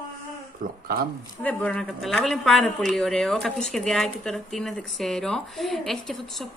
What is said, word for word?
Πλοκάμ. Δεν μπορώ να καταλάβω, είναι πάρα πολύ ωραίο. Κάποιο σχεδιάκι τώρα τι είναι δεν ξέρω. Έχει και αυτό το